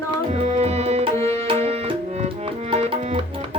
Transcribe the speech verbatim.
No, no.